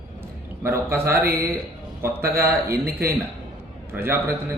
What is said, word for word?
మరి ఒక్కసారి కొత్తగా ఎన్నికైన ప్రజాప్రతినిధి